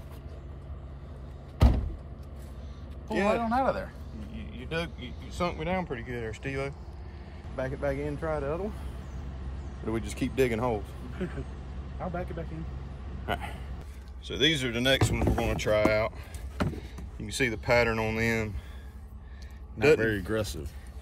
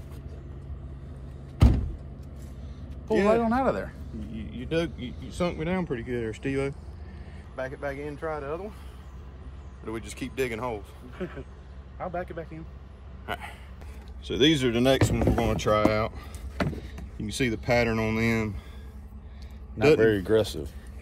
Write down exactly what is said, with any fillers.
Pull yeah. right on out of there. You, you, dug, you, you sunk me down pretty good there, Steve. Back it back in, try the other one? Or do we just keep digging holes? I'll back it back in. All right. So these are the next ones we're going to try out. You can see the pattern on them. Not Doesn't, very aggressive.